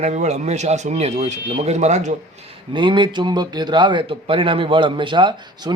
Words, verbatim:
પરિણામી બળ હંમેશા શૂન્ય જ હોય છે. એટલે મગજમાં રાખજો, નિયમિત ચુંબકીય ક્ષેત્ર આવે તો પરિણામી બળ હંમેશા શૂન્ય